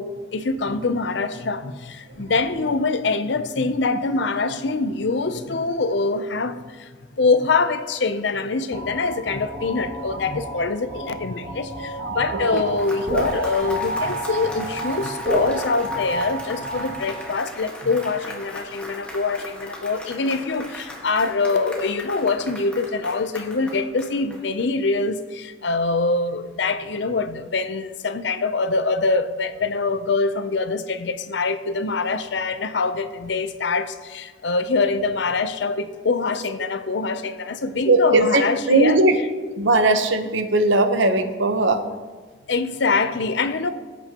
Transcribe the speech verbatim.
if you come to Maharashtra, then you will end up saying that the Maharashtrian used to uh, have poha with shengdana. Means shengdana is a kind of peanut uh, that is called as a peanut in English. But uh, here uh, you can see huge stalls out there just for the breakfast, like poha, shengdana, shengdana, poha, shengdana, poha. Even if you are uh, you know watching YouTube and also you will get to see many reels uh, that you know what when some kind of other other when, when a girl from the other state gets married to the Maharashtra and how they, they starts uh, here in the Maharashtra with poha shengdana poha shengdana. So being So a is it true Maharashtrian, that Maharashtrian people love having poha? exactly, and you know